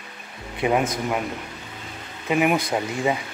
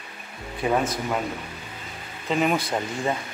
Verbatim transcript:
que van sumando. Tenemos salida